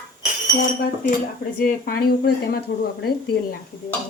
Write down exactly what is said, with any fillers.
ત્યારબાદ તેલ આપણે જે પાણી ઉકળે તેમાં થોડું આપણે તેલ નાખી દેવાનું.